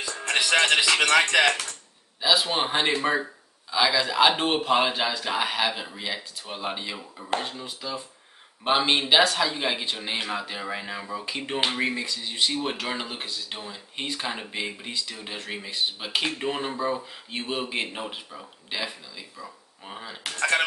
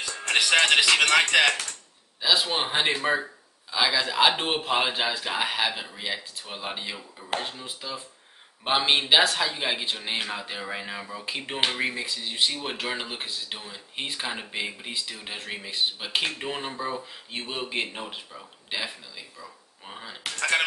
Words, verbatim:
And it's sad that it's even like that. That's one hundred, Merc. Like I said, I do apologize because I haven't reacted to a lot of your original stuff. But I mean, that's how you gotta get your name out there right now, bro. Keep doing remixes. You see what Jordan Lucas is doing. He's kind of big, but he still does remixes. But keep doing them, bro. You will get noticed, bro. Definitely, bro. one hundred. I gotta